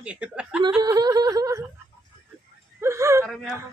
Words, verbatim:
Karamihan